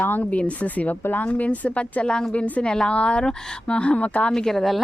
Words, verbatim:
long beans, சிவப்பு long beans, பச்சை long பீன்ஸுன்னு எல்லாரும் காமிக்கிறதெல்லாம்